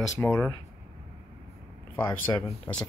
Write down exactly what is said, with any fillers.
That's motor five seven. That's a